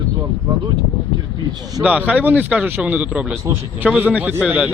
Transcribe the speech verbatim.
Кладуть кирпич. Да, хай вони скажуть, що вони тут роблять. Слушайте, що ви за них відповідаєте?